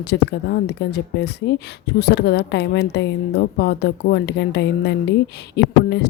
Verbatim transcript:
మంచిది కదా, అందుకని చెప్పేసి. చూసారు కదా టైం ఎంత అయిందో, పావు తక్కువ ఒంటి గంట అయిందండి. ఇప్పుడు నేను